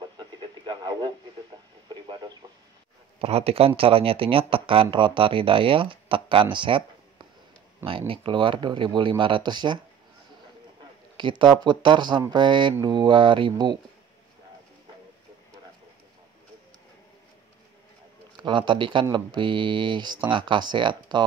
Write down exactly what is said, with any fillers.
nanti ketika ngawuk gitu tah peribados mah. Perhatikan cara nyetingnya, tekan rotary dial, tekan set. Nah ini keluar dua ribu lima ratus ya. Kita putar sampai dua ribu. Karena tadi kan lebih setengah kase atau